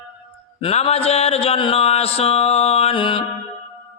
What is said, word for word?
নামাজের জন্য আসুন।